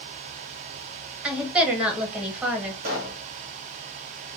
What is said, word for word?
I had better not look any farther.